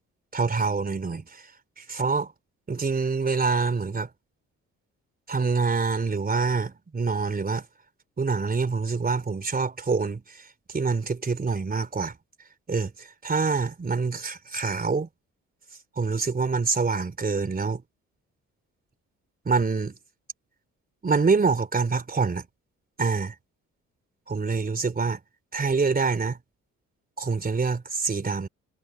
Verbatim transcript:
เทาๆหน่อยๆเพราะจริงๆเวลาเหมือนกับทำงานหรือว่านอนหรือว่าดูหนังอะไรเงี้ยผมรู้สึกว่าผมชอบโทนที่มันทึบๆหน่อยมากกว่าเออถ้ามันขาวผมรู้สึกว่ามันสว่างเกินแล้วมันมันไม่เหมาะกับการพักผ่อนอ่ะอ่าผมเลยรู้สึกว่าถ้าให้เลือกได้นะคงจะเลือกสีดำ